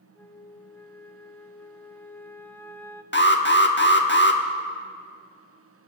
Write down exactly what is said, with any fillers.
(no speech)